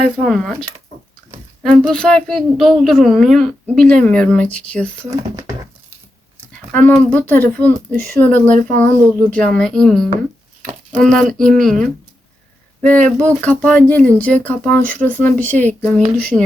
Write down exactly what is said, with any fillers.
sayfam var. Yani bu sayfayı doldurur muyum bilemiyorum açıkçası. Ama bu tarafın şuraları falan dolduracağıma eminim. Ondan eminim. Ve bu kapağa gelince kapağın şurasına bir şey eklemeyi düşünüyorum.